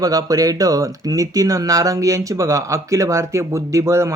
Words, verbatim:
बघा पर्याय ड नितीन नारंग यांची बघा अखिल भारतीय बुद्धिबळ